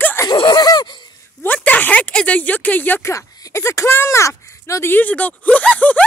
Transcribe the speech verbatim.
What the heck is a yucca yucca? It's a clown laugh. No, they usually go